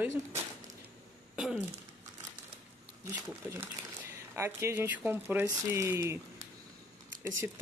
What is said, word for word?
coisa. Desculpa, gente. Aqui a gente comprou esse esse